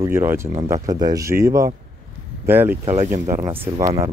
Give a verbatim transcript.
drugi rođendan. Dakle, da je živa, velika, legendarna Silvana